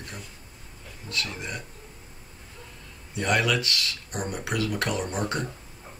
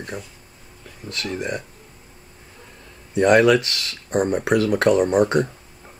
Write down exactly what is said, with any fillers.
There you go. You can see that. The eyelets are my Prismacolor marker.